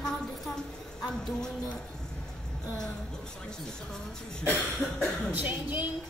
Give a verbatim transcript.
Now this time I'm doing the uh, what's it called? Changing